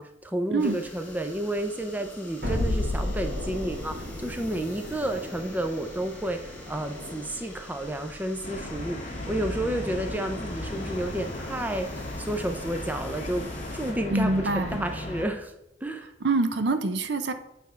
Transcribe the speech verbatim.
投入这个成本，因为现在自己真的是小本经营啊，就是每一个成本我都会呃仔细考量、深思熟虑。我有时候又觉得这样自己是不是有点太缩手缩脚了，就注定干不成大事。嗯，可能的确在